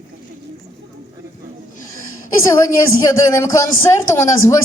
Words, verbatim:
І сьогодні з єдиним концертом у нас в гості